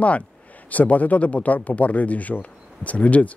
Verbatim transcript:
Se poate toate popoarele din jur. Înțelegeți?